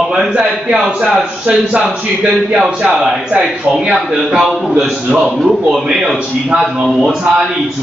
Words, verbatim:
我们在掉下升上去跟掉下来，在同样的高度的时候，如果没有其他什么摩擦力阻